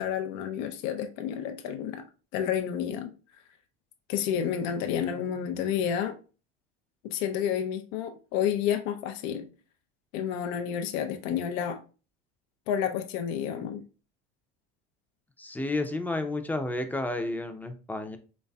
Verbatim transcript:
a alguna universidad española que alguna del Reino Unido, que si bien me encantaría en algún momento de mi vida, siento que hoy mismo, hoy día es más fácil irme a una universidad española por la cuestión de idioma. Sí, encima hay muchas becas ahí en España.